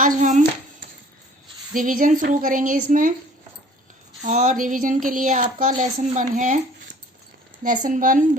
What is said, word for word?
आज हम रिवीजन शुरू करेंगे इसमें, और रिवीजन के लिए आपका लेसन वन है। Lesson one